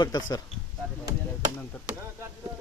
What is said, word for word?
बघतात सर.